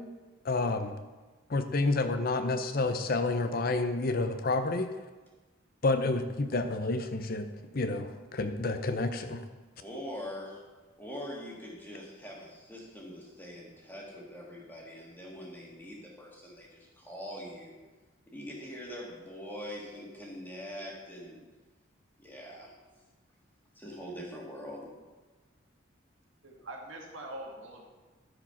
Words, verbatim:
um, for things that we're not necessarily selling or buying, you know, the property, but it would keep that relationship, you know, con- that connection. Or, or you could just have a system to stay in touch with everybody, and then when they need the person, they just call you. You get to hear their voice and connect, and yeah, it's a whole different world. I miss my old